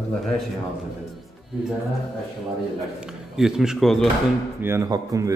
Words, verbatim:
Her şey hazırdır. Bir tane eşyaları yerleştirdik. yetmiş kvadratın yani hakkım verir.